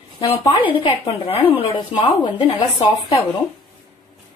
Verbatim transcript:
நம்ம பால் எதுக்கு ஆட் பண்றோம்னா நம்மளோட மாவு வந்து நல்லா சாஃப்டா வரும்.